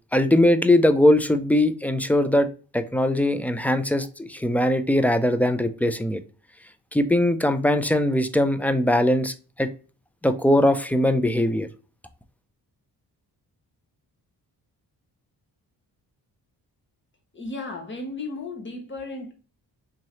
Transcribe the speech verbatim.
Ultimately, the goal should be ensure that technology enhances humanity rather than replacing it, keeping compassion, wisdom, and balance at the core of human behavior. Yeah, when we move deeper in,